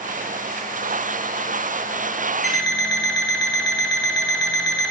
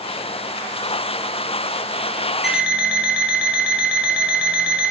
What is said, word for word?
(no speech)